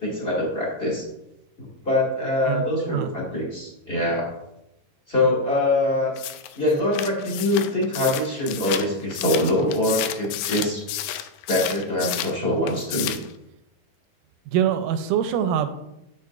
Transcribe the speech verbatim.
takes another practice. But uh, those were the fun days. Yeah. So, uh, yeah, going back, do you think hobbies should always be solo, or it is better to have social ones too? You know, a social hub